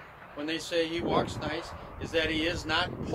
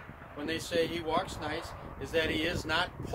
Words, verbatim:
when they say he walks nice is that he is not